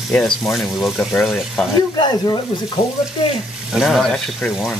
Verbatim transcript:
Yeah, this morning we woke up early at five. You guys, were, was it cold up there? No, it was nice. Actually pretty warm.